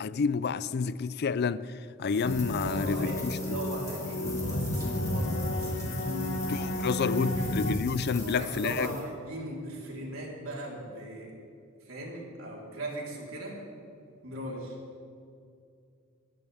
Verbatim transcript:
قديم وبقى على ستينز كريد فعلا ايام ريفوليوشن، براذر هود، ريفوليوشن، بلاك فلاج. قديم بفريمات بقى ب، فاهم، او جرافيكس وكده. ميراج.